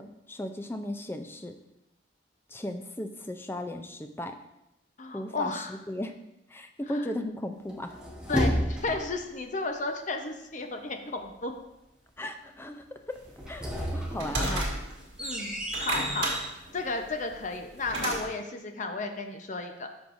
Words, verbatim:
手机上面显示前四次刷脸失败，无法识别，你不会觉得很恐怖吗？对，确实，你这么说确实是有点恐怖。好玩哈。嗯，好好，这个这个可以，那那我也试试看，我也跟你说一个，